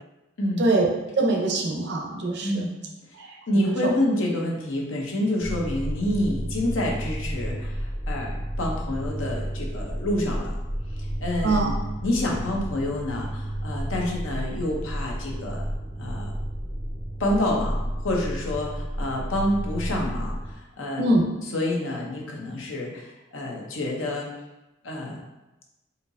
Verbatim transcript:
嗯，对，这么一个情况，就是，嗯。你会问这个问题，本身就说明你已经在支持，呃，帮朋友的这个路上了。嗯，啊。你想帮朋友呢，呃，但是呢，又怕这个，呃，帮到忙，或者是说，呃，帮不上忙。呃，嗯。所以呢，你可能是，呃，觉得，呃